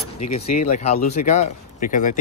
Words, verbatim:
You can see like how loose it got because I think